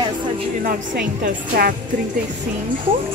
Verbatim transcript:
Essa de novecentos tá trinta e cinco.